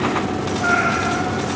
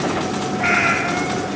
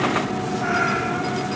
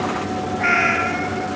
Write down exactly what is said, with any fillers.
(no speech)